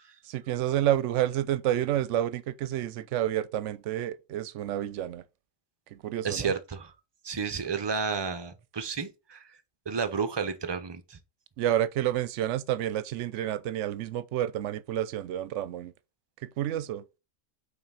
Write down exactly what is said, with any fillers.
Si piensas en la bruja del setenta y uno, es la única que se dice que abiertamente es una villana. Qué curioso, Es ¿no? cierto. Sí, sí, es la, pues sí, es la bruja literalmente. Y ahora que lo mencionas, también la Chilindrina tenía el mismo poder de manipulación de Don Ramón. Qué curioso.